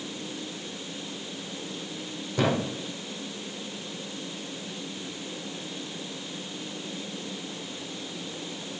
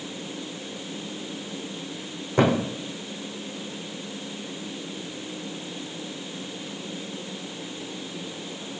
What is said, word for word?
(no speech)